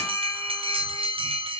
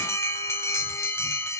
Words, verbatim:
(no speech)